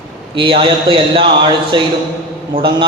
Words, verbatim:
ഈ ആയത്ത് എല്ലാ ആഴ്ചയിലും മുടങ്ങാ